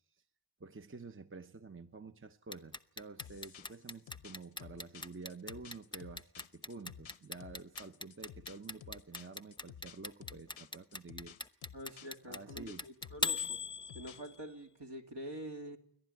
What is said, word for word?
Porque es que eso se presta también para muchas cosas. O sea, ustedes supuestamente como para la seguridad de uno, pero ¿hasta qué punto? Ya hasta el punto de que todo el mundo pueda tener arma y cualquier loco pues la pueda conseguir. Ah, sí, acá ah, sí. Loco. Que no falta el que se cree